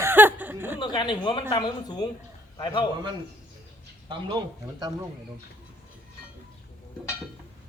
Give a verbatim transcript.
มึงต้องการในหัวมันต่ำหรือมันสูงสายเผามันต่ำลงมันต่ำลงไอ้ดม